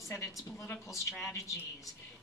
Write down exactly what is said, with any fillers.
Said its political strategies